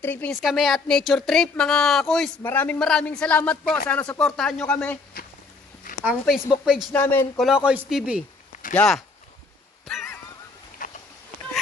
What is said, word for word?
Trippings kami at nature trip mga kuys. Maraming maraming salamat po. Sana suportahan nyo kami. Ang Facebook page namin, Kolokoys T V. Yeah.